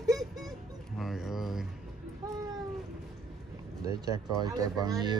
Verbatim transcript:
Trời ơi. Để cha coi trời bao nhiêu.